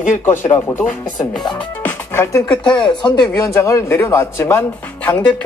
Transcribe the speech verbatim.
이길 것이라고도 했습니다. 갈등 끝에 선대위원장을 내려놨지만 당대표